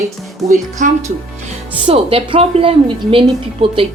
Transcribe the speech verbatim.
will come to. So the problem with many people, they